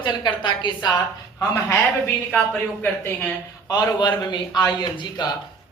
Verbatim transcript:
वचनकर्ता के साथ हम हैव बीन का प्रयोग करते हैं और वर्ब में आईएनजी का